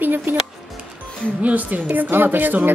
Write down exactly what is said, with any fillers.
ピノピノ。何をしてるんですか、また人の